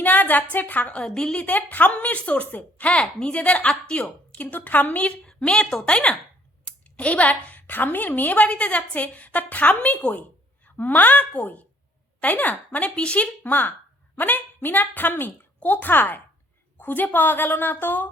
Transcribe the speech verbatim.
না যাচ্ছে দিল্লিতে ঠাম্মির সোর্সে, হ্যাঁ নিজেদের আত্মীয় কিন্তু ঠাম্মির মেয়ে তো, তাই না? এইবার ঠাম্মির মেয়ে বাড়িতে যাচ্ছে, তা ঠাম্মি কই, মা কই, তাই না? মানে পিসির মা মানে মিনার ঠাম্মি কোথায়, খুঁজে পাওয়া গেল না তো।